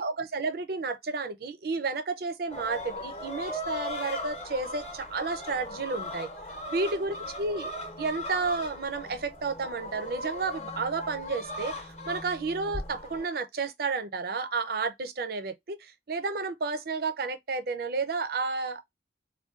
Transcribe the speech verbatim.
ఒక సెలబ్రిటీ నచ్చడానికి ఈ వెనక చేసే మార్కెట్, ఈ ఇమేజ్ తయారీ వరకు చేసే చాలా స్ట్రాటజీలుంటాయి. వీటి గురించి ఎంత మనం ఎఫెక్ట్ అవుతామంటారు? నిజంగా అవి బాగా పనిచేస్తే మనకా హీరో తప్పకుండా నచ్చేస్తాడంటారా? ఆ ఆర్టిస్ట్ అనే వ్యక్తి. లేదా మనం పర్సనల్‌గా కనెక్ట్ అయితేనో లేదా ఆహ్